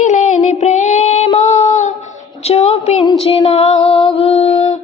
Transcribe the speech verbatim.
లేని ప్రేమ చూపించినావు